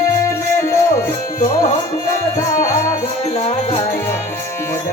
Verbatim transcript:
तो हम सब साथ लगायो